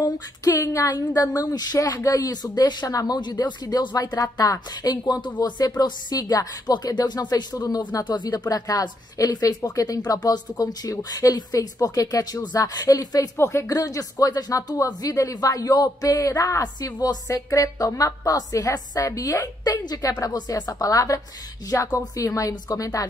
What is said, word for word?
Quem ainda não enxerga isso, deixa na mão de Deus que Deus vai tratar. Enquanto você prossiga, porque Deus não fez tudo novo na tua vida por acaso. Ele fez porque tem propósito contigo. Ele fez porque quer te usar. Ele fez porque grandes coisas na tua vida Ele vai operar. Se você crê, toma posse, recebe e entende que é pra você essa palavra, já confirma aí nos comentários.